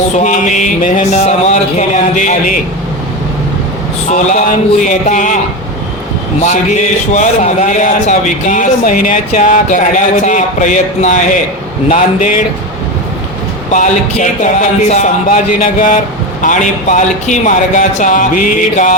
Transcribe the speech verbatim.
स्वामी समर्थ मंदिर सोलापूर येथे मार्गेश्वर मंदिराचा विकास महिन्याच्या करण्याचा प्रयत्न आहे। नांदेड, पालखी तळांचा संभाजीनगर आणि पालखी मार्गाचा विकास